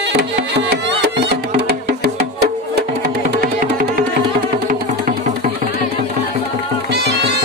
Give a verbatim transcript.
(no speech)